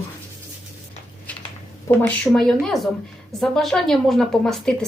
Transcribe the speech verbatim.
помащу майонезом. За бажанням можна помастити